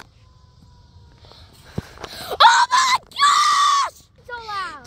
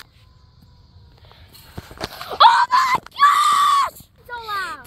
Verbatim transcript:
Oh my gosh! So loud.